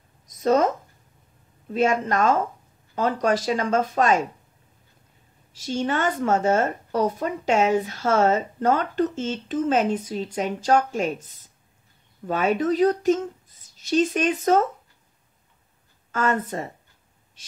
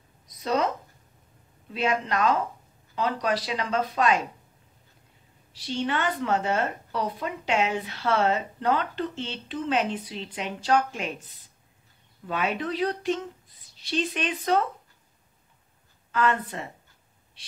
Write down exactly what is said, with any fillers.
So, we are now on question number five. Sheena's mother often tells her not to eat too many sweets and chocolates. Why do you think she says so? Answer.